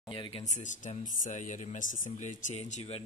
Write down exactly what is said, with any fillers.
You can systems uh, you must simply change your